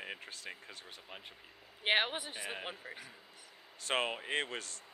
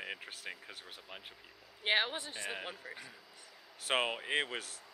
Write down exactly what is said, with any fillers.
interesting because there was a bunch of people. Yeah, it wasn't just and, like one person. So it was